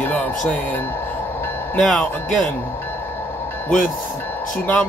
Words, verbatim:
You know what I'm saying? Now, again, with Tsunami